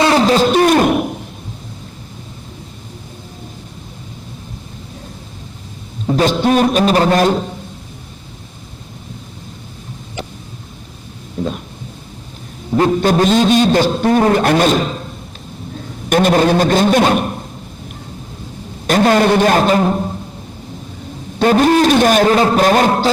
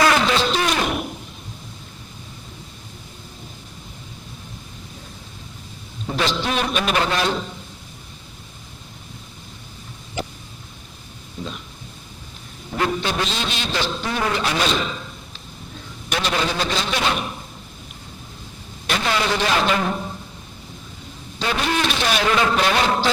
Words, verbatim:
दस्तूर ദസ്തൂർ എന്ന് പറഞ്ഞാൽ തബ്ലീഗി ദസ്തൂറുൽ അമൽ എന്ന് പറയുന്ന ഗ്രന്ഥമാണ്. എന്താണ് ഇതിന്റെ അർത്ഥം? തബ്ലീഗുകാരുടെ പ്രവർത്തന